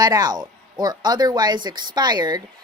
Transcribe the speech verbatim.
let out or otherwise expired